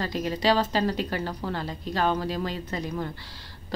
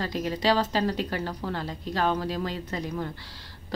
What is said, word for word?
साठी गेले तेव्हाच त्यांना तिकडनं फोन आला की गावामध्ये मयत झाली म्हणून.